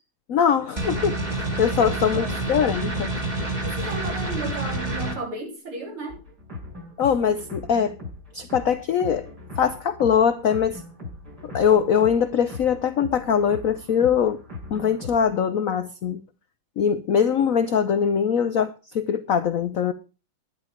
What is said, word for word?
Não, eu só sou muito diferente. Você tá morando num local, num local bem frio, né? Oh, mas é, tipo, até que faz calor até, mas eu, eu ainda prefiro, até quando tá calor, eu prefiro um ventilador no máximo. E mesmo um ventilador em mim, eu já fico gripada, né? Então